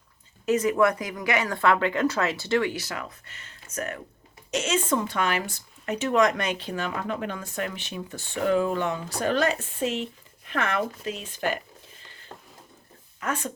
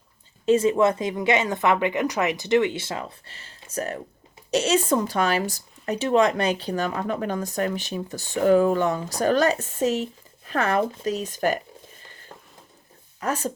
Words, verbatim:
is it worth even getting the fabric and trying to do it yourself? So it is sometimes. I do like making them. I've not been on the sewing machine for so long. So let's see how these fit. I suppose